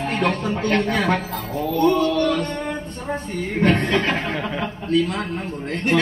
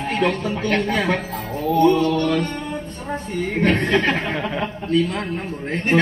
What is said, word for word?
dong tentunya. Oh, terserah sih. lima enam boleh.